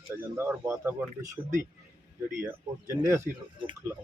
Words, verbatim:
ਕੀਤਾ ਜਾਂਦਾ ਔਰ ਵਾਤਾਵਰਨ ਦੀ ਸ਼ੁੱਧੀ ਜਿਹੜੀ ਆ ਉਹ ਜਿੰਨੇ ਅਸੀਂ ਰੁੱਖ ਲਾਉਂਦੇ